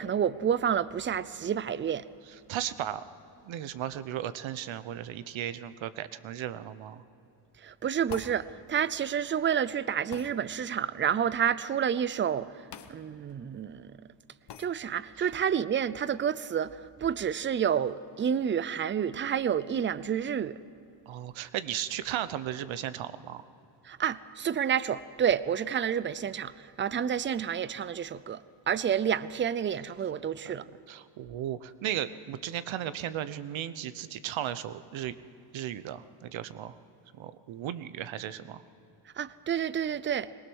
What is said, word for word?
可能我播放了不下几百遍。他是把那个什么，是比如说 attention 或者是 E T A 这种歌改成日文了吗？不是不是，他其实是为了去打进日本市场，然后他出了一首，嗯，就啥，就是它里面它的歌词不只是有英语、韩语，它还有一两句日语。哦，哎，你是去看了他们的日本现场了吗？啊 ，Supernatural， 对，我是看了日本现场，然后他们在现场也唱了这首歌，而且两天那个演唱会我都去了。哦，那个我之前看那个片段，就是 Minji 自己唱了一首日日语的，那叫什么什么舞女还是什么？啊，对对对对对，